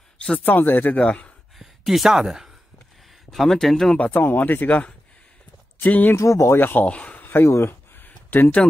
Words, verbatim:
是葬在这个地下的。他们真正把藏王这些个金银珠宝也好，还有真正的